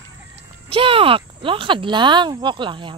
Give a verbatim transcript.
Jack, lakad lang. Walk lang yan.